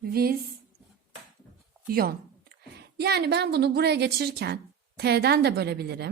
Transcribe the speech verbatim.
vizyon. Yani ben bunu buraya geçirirken T'den de bölebilirim.